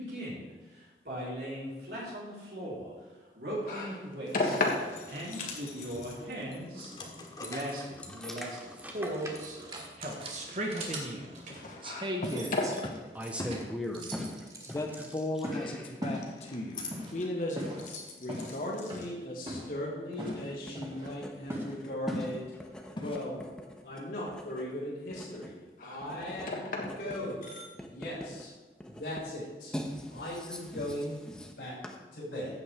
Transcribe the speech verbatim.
Begin by laying flat on the floor, rotating the weight, and with your hands resting, relax the cords, help straighten the knee. Take it, I said weary. Let the ball has its back to you. Feel it as well. Regard me as sternly as she might have regarded, well, I'm not very good at history. I am going. Yes, that's it. I am going back to bed.